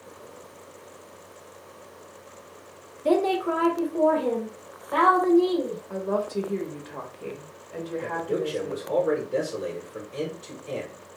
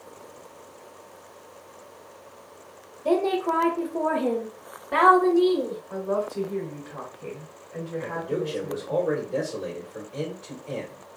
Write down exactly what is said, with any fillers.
Then they cried before him, "Bow the knee." I love to hear you talking, and your happiness. Cappadocia was already desolated from end to end.